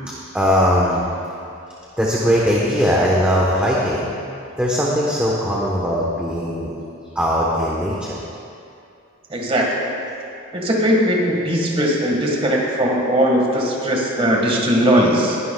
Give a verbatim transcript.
Um, that's a great idea. I love hiking. There's something so calming about being out in nature. Exactly. It's a great way to de stress and disconnect from all of the stress, uh, digital noise.